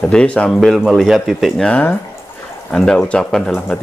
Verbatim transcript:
Jadi sambil melihat titiknya, Anda ucapkan dalam hati,